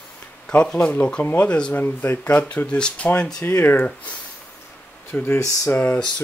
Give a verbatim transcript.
couple of locomotives, when they got to this point here, to this uh,